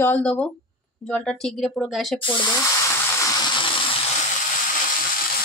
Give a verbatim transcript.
জল দেবো, জলটা ঠিকরে পুরো গ্যাসে পড়বে।